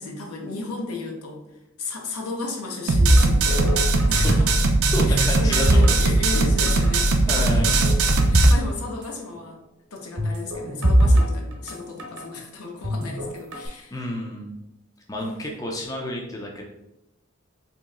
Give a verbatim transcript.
ですね。多分日本でいうとさ佐渡島出身です。どんな感じだと思います。でも佐渡島はどっちがってあれですけどね。佐渡島って仕事とかそんな多分困らないですけど。うん。まあ結構島国っていうだけ